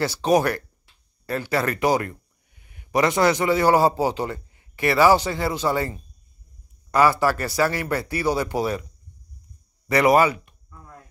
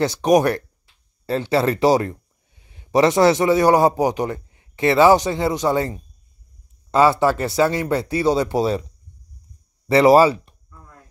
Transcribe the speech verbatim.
que escoge el territorio. Por eso Jesús le dijo a los apóstoles, quedaos en Jerusalén hasta que sean investidos de poder, de lo alto.